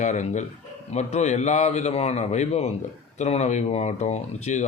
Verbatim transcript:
பரிகாரங்கள் மற்றும் எல்லா விதமான வைபவங்கள், திருமண வைபவமாகட்டும், நிச்சய